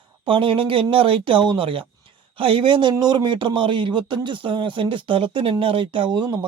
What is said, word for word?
പണിയണമെങ്കിൽ എന്നാ റേറ്റ് ആവുമെന്ന് അറിയാം. ഹൈവേന്ന് എണ്ണൂറ് മീറ്റർ മാറി ഇരുപത്തഞ്ച് സെൻറ്റ് സ്ഥലത്തിന് എന്നാ റേറ്റ് ആവുമെന്ന് നമുക്ക്